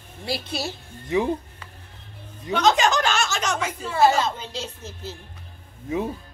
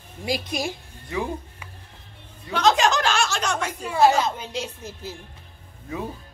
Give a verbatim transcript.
Mickey. You. You. Okay, hold on. I gotta break this. I got when they sleeping. You.